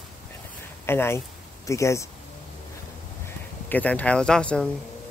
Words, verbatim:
And I, because, good time Tyler's awesome.